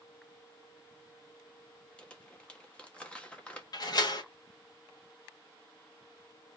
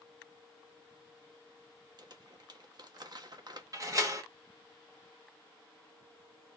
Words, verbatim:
(no speech)